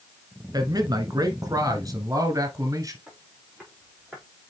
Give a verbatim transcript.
At midnight great cries and loud acclamation.